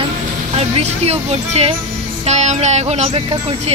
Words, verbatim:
আর বৃষ্টিও পড়ছে, তাই আমরা এখন অপেক্ষা করছি